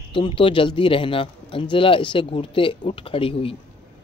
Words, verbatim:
तुम तो जल्दी रहना। अंजला इसे घूरते उठ खड़ी हुई।